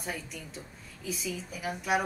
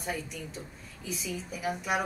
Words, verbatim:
y tinto. Y sí, tengan claro